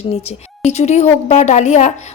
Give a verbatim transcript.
নিচে। খিচুড়ি হোক বা ডালিয়া